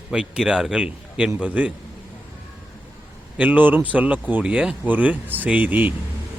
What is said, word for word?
வைக்கிறார்கள் என்பது எல்லோரும் சொல்லக்கூடிய ஒரு செய்தி.